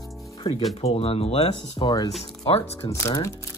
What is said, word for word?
Pretty good pull nonetheless as far as art's concerned.